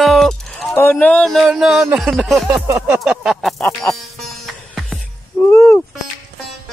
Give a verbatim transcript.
Oh no no no no no. Woo.